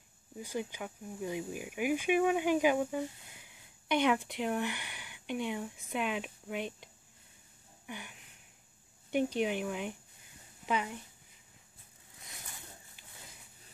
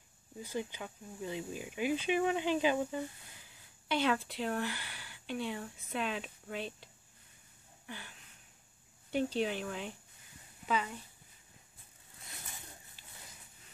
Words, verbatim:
He's like talking really weird. Are you sure you want to hang out with him? I have to. I know. Sad, right? Um, thank you anyway. Bye.